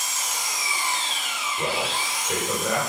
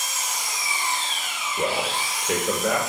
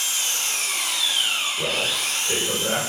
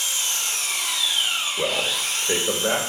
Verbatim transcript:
Well, take them back.